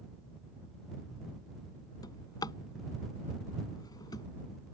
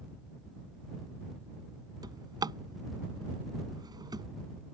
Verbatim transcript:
(no speech)